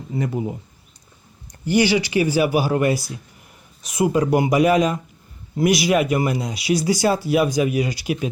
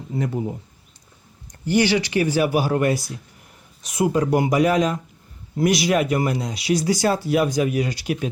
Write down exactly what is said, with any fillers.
не було. Їжачки взяв в Агровесі. Супер бомба-ляля. Міжряддя в мене шістдесят, я взяв їжачки п'ятдесят.